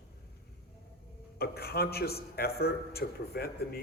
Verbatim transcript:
a conscious effort to prevent the need